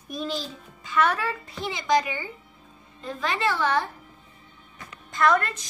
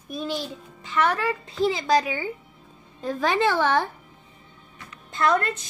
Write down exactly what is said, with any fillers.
You need powdered peanut butter, vanilla, powdered